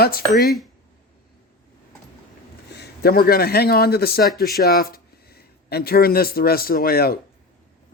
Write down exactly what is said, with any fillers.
nuts free. Then we're going to hang on to the sector shaft and turn this the rest of the way out.